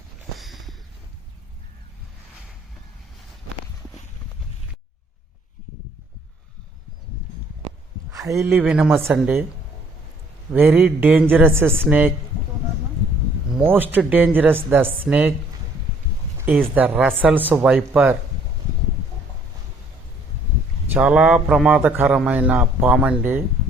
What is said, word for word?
Highly venomous అండి, very dangerous snake. Most dangerous the snake is the Russell's wiper. చాలా ప్రమాదకరమైన పామండి.